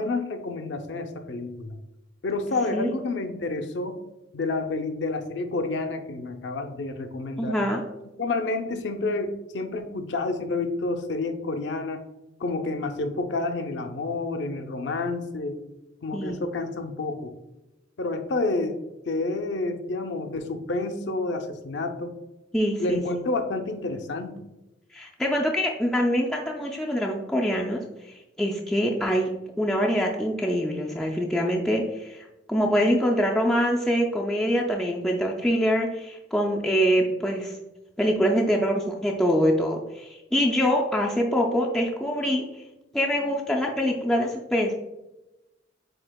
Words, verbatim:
Una recomendación de esa película. Pero, ¿sabes? Algo Sí. que me interesó de la, peli- de la serie coreana que me acabas de recomendar. Ajá. Normalmente siempre, siempre he escuchado y siempre he visto series coreanas como que más enfocadas en el amor, en el romance, como que eso Sí. cansa un poco. Pero esta de, que es, digamos, de suspenso, de asesinato, Sí, la sí, sí. encuentro bastante interesante. Te cuento que a mí me encanta mucho de los dramas coreanos, es que hay una variedad increíble, o sea, definitivamente, como puedes encontrar romance, comedia, también encuentras thriller, con, eh, pues, películas de terror, o sea, de todo, de todo. Y yo hace poco descubrí que me gustan las películas de suspenso.